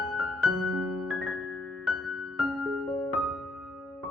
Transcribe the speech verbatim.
(no speech)